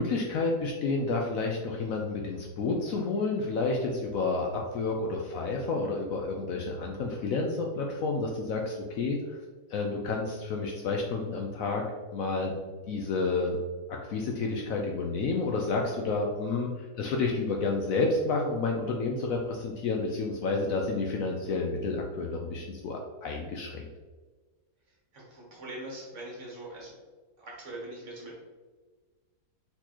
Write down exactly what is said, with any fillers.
Möglichkeit bestehen, da vielleicht noch jemanden mit ins Boot zu holen, vielleicht jetzt über Upwork oder Fiverr oder über irgendwelche anderen Freelancer-Plattformen, dass du sagst: „Okay, äh, du kannst für mich zwei Stunden am Tag mal diese Akquisetätigkeit übernehmen“, oder sagst du da: „Hm, das würde ich lieber gern selbst machen, um mein Unternehmen zu repräsentieren“, beziehungsweise da sind die finanziellen Mittel aktuell noch 'n bisschen zu eingeschränkt? Ja, Pro Problem ist, wenn ich mir so also, aktuell, wenn ich mir so mit